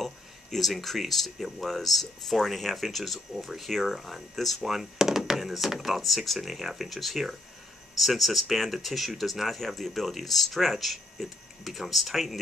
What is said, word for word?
is increased. It was four and a half inches over here on this one, and is about six and a half inches here. Since this band of tissue does not have the ability to stretch, it becomes tightened